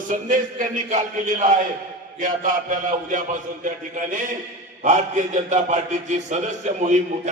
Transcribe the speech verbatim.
संदेश त्यांनी काल दिलेला आहे की आता आपल्याला उद्यापासून त्या ठिकाणी भारतीय जनता पार्टीची सदस्य मोहीम मोठ्या